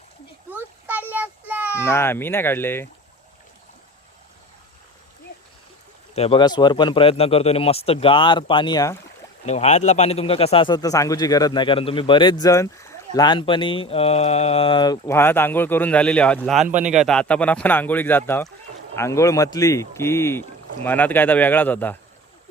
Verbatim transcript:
नाही मी नाही काढले. ते बघा स्वर पण प्रयत्न करतो आणि मस्त गार पाणी हा. आणि व्हाळातला पाणी तुमका कसा असत तर सांगूची गरज नाही, कारण तुम्ही बरेच जण लहानपणी व्हाळात आंघोळ करून झालेली आहात. लहानपणी काय तर आता पण आपण आंघोळीक जाता, आंघोळ म्हटली की मनात काय तर वेगळाच होता.